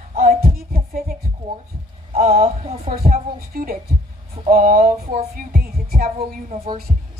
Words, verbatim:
I teach a physics course uh, for several students uh, for a few days at several universities.